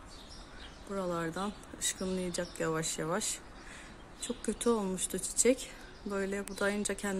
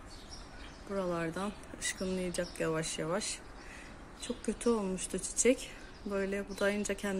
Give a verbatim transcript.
Buralardan ışkınlayacak yavaş yavaş. Çok kötü olmuştu çiçek. Böyle budayınca kendi